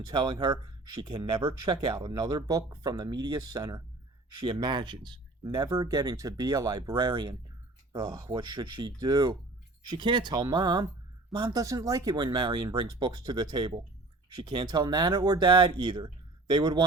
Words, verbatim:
telling her she can never check out another book from the media center. She imagines never getting to be a librarian. Ugh, what should she do? She can't tell Mom. Mom doesn't like it when Marion brings books to the table. She can't tell Nana or Dad either. They would want